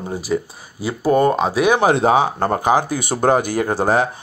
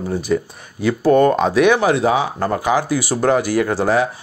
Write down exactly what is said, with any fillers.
இருந்துச்சு. இப்போது அதே மாதிரி தான் நம்ம கார்த்திக் சுப்ராஜ் இயக்கத்தில்